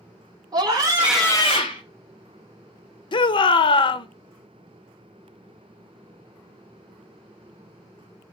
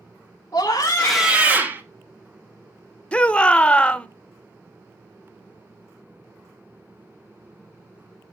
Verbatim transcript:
To, um...